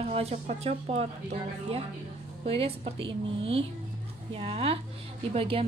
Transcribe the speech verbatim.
Malah copot-copot tuh ya. Kulitnya seperti ini ya. Di bagian